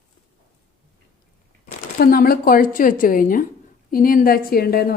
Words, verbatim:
അപ്പം നമ്മൾ കുഴച്ച് വെച്ച് കഴിഞ്ഞാൽ ഇനി എന്താ ചെയ്യേണ്ടതെന്ന്